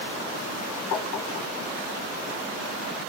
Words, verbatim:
(no speech)